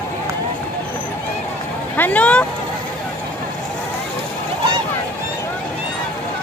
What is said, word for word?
हनु